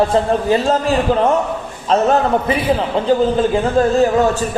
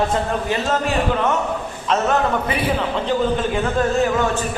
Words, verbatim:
எல்லாமே இருக்கணும். அதெல்லாம் நம்ம பிரிக்கணும். பஞ்சபூதங்களுக்கு எந்தெந்த இது எவ்வளவு வச்சிருக்காங்க